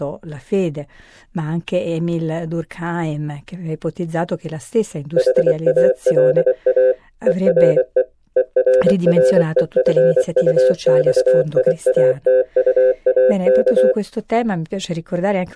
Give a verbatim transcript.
certo la fede, ma anche Emil Durkheim, che aveva ipotizzato che la stessa industrializzazione avrebbe ridimensionato tutte le iniziative sociali a sfondo cristiano. Bene, proprio su questo tema mi piace ricordare anche